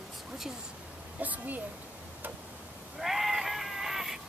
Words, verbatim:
which is, that's weird.